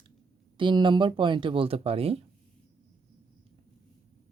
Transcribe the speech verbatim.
তিন নম্বর পয়েন্টে বলতে পারি